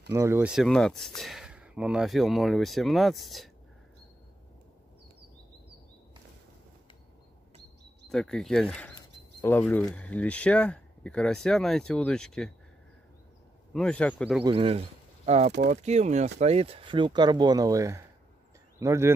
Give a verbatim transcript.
ноль восемнадцать. Монофил ноль восемнадцать. Так как я ловлю леща и карася на эти удочки, ну и всякую другую. А поводки у меня стоит флюк карбоновые ноль двенадцать.